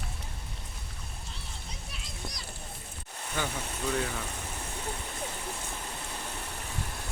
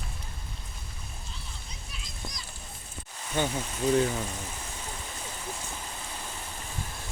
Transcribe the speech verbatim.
ها ها وري ها